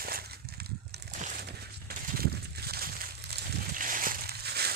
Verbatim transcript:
(no speech)